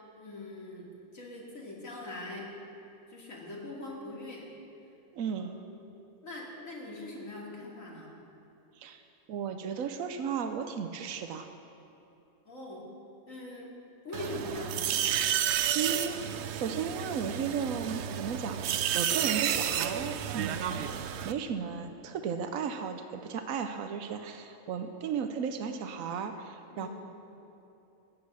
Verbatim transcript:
嗯，就是自己将来就选择不婚不育，嗯。那那你是什么样的看法呢？我觉得说实话，我挺支持的。哦，嗯，为什么呢？因为首先呢，我是一个怎么讲，我个人对小孩嗯没什么特别的爱好，也不叫爱好，就是我并没有特别喜欢小孩儿。然